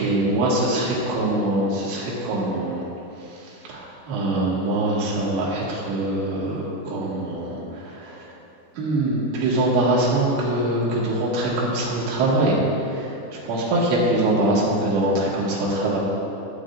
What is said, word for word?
Et moi, ce serait comme, ce serait comme, euh, moi, ça va être euh, comme hmm, plus embarrassant que, que de rentrer comme ça au travail. Je pense pas qu'il y a plus embarrassant que de rentrer comme ça au travail.